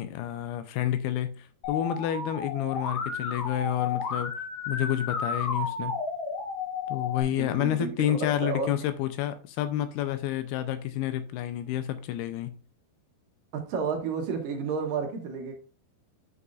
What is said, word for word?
अ, friend के लिए। तो वो मतलब एकदम इग्नोर मार के चले गए और मतलब मुझे कुछ बताया ही नहीं उसने। तो वही है, मैंने ऐसे तीन थोड़ा चार सा लड़कियों और। से पूछा, सब मतलब ऐसे ज़्यादा किसी ने रिप्लाई नहीं दिया, सब चले गई। अच्छा हुआ कि वो सिर्फ इग्नोर मार के चले गए।